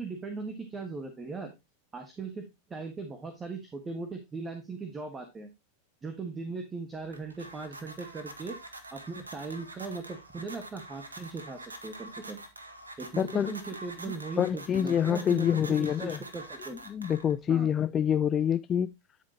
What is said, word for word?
Depend होने की क्या जरूरत है यार। आजकल के टाइम पे बहुत सारी छोटे मोटे फ्रीलांसिंग के जॉब आते हैं जो तुम दिन में तीन चार घंटे पांच घंटे करके अपने टाइम का मतलब खुद है ना अपना हाथ खींच उठा सकते हो कम से कम। इतना तो पर तुम कैपेबल हो ही पर सकते चीज हो यहाँ ना पे कि ये तुम हो रही है इस ना, चीज को कर सकते हो। देखो चीज हाँ यहाँ पे ये हो रही है कि